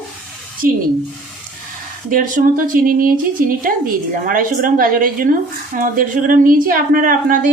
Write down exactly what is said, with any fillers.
চিনি, দেড়শো মতো চিনি নিয়েছি, চিনিটা দিয়ে দিলাম। আড়াইশো গ্রাম গাজরের জন্য দেড়শো গ্রাম নিয়েছি। আপনারা আপনাদের